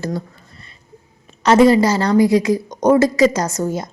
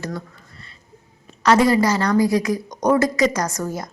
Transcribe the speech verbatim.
അത് കണ്ട് അനാമികയ്ക്ക് ഒടുക്കത്തെ അസൂയ.